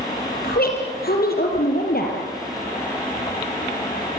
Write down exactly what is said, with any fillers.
Quick, help me open the window.